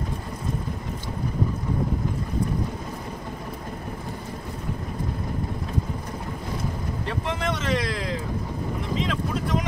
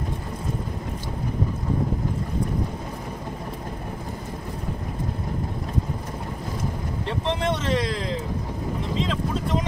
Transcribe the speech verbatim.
எப்பவுமே ஒரு அந்த மீனை பிடிச்ச உடனே